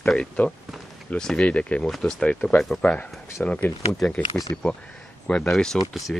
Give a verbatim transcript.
stretto, lo si vede che è molto stretto. Ecco qua, ci sono anche i punti, anche qui si può guardare sotto, si vede